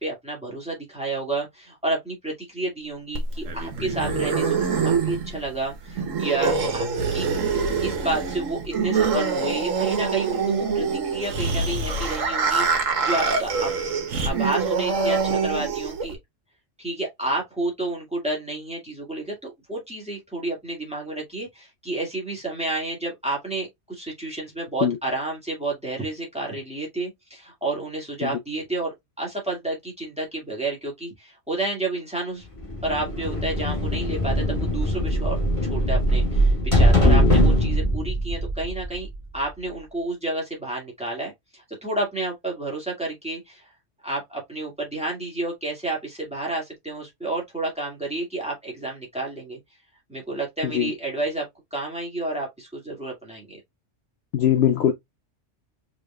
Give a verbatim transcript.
पे अपना भरोसा दिखाया होगा और अपनी प्रतिक्रिया दी होंगी कि आपके साथ रहने से उनको काफ़ी अच्छा लगा, या कि इस बात से वो इतने सफल हुए, या कहीं न कहीं उनको वो प्रतिक्रिया कहीं न कहीं ऐसी रही होंगी जो आपका अब आभास उन्हें इतने अच्छा करवाती हों कि ठीक है, आप हो तो उनको डर नहीं है चीज़ों को लेकर। तो वो चीज़ एक थोड़ी अपने दिमाग में रखिए कि ऐसे भी समय आए हैं जब आपने कुछ सिचुएशंस में बहुत आराम से, बहुत धैर्य से कार्य लिए थे और उन्हें सुझाव दिए थे, और असफलता की चिंता के बगैर, क्योंकि होता है जब इंसान उस पड़ाव पे होता है जहाँ वो नहीं ले पाता, तब वो दूसरों पे छो छोड़ता है अपने विचार, और आपने वो चीज़ें पूरी की हैं, तो कहीं न कहीं आपने उनको उस जगह से बाहर निकाला है। तो थोड़ा अपने आप पर भरोसा करके आप अपने ऊपर ध्यान दीजिए और कैसे आप इससे बाहर आ सकते हो उस पे और थोड़ा काम करिए कि आप एग्ज़ाम निकाल लेंगे। मेरे को लगता है जी, मेरी एडवाइस आपको काम आएगी और आप इसको ज़रूर अपनाएँगे। जी, बिल्कुल।